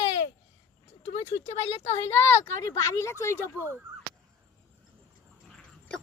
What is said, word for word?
তুমি ছুটতে পারলে তো হইলো, কারণ বাড়িলে চলে যাবো।